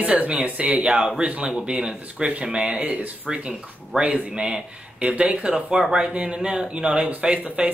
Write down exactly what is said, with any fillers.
As being said, y'all, rich link will be in the description, man. It is freaking crazy, man. If they could have fought right then and there, you know, they was face to face